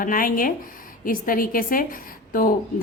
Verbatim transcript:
बनाएंगे इस तरीके से। तो